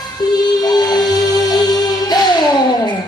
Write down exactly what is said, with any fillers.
(no speech)